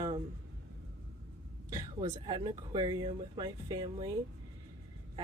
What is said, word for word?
Um, was at an aquarium with my family